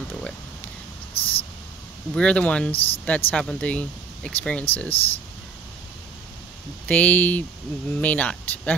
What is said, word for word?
through it. It's, we're the ones that's having the experiences. They may not.